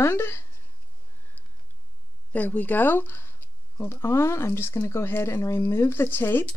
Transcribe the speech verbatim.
There we go. Hold on, I'm just going to go ahead and remove the tape.